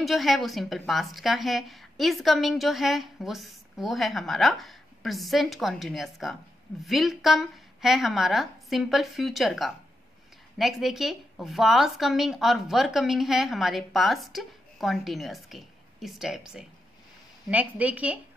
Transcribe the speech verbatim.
जो है वो सिंपल पास्ट का है, इज कमिंग जो है वो वो है हमारा प्रेजेंट कॉन्टिन्यूअस का, विल कम है हमारा सिंपल फ्यूचर का। नेक्स्ट देखिए वाज कमिंग और वर कमिंग है हमारे पास्ट कॉन्टिन्यूअस के, इस टाइप से। नेक्स्ट देखिए